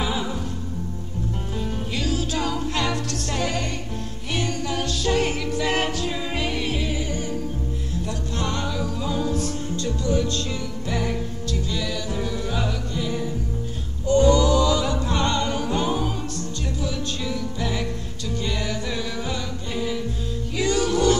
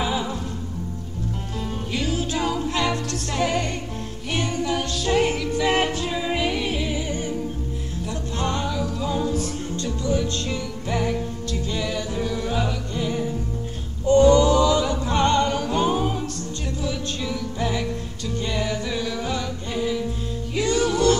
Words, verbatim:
You don't have to stay in the shape that you're in. The Potter wants to put you back together again. Oh, the Potter wants to put you back together again. You